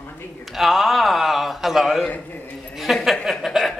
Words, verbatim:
Ah, hello.